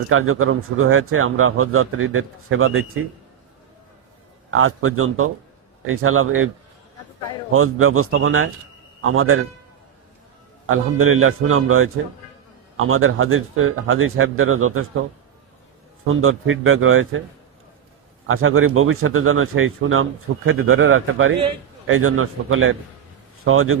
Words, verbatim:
কার্যক্রম শুরু হয়েছে। আমরা হজ যাত্রীদের সেবা দিচ্ছি আজ পর্যন্ত। ইনশাআল্লাহ এই হজ ব্যবস্থাপনায় আমাদের আলহামদুলিল্লাহ সুনাম রয়েছে। আমাদের হাজির হাজির সাহেবদেরও যথেষ্ট সুন্দর ফিডব্যাক রয়েছে। আশা করি ভবিষ্যতে যেন সেই সুনাম সুখ্যাতি ধরে রাখতে পারি, এই জন্য সকলের সহযোগিতা